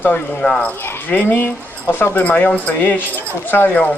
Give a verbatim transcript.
Stoi na ziemi, osoby mające jeść kucają